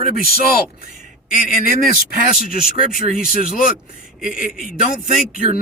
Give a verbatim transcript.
to be salt. And, and in this passage of Scripture, he says, look, it, it, don't think you're